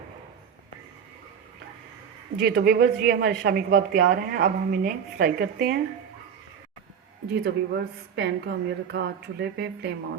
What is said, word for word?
जी तो व्यूअर्स, ये हमारे शामी कबाब तैयार हैं। अब हम इन्हें फ्राई करते हैं। जी तो व्यूअर्स, पैन को हमने रखा चूल्हे पे, फ्लेम ऑन